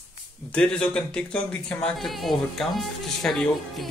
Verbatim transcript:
Dit is ook een TikTok die ik gemaakt heb over kamp. Dus ga die ook